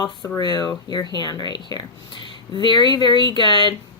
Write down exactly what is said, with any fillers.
through your hand right here. Very, very good.